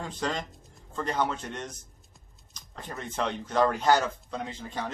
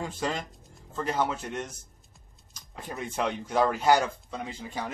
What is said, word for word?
what I'm saying? Forget how much it is. I can't really tell you because I already had a Funimation account.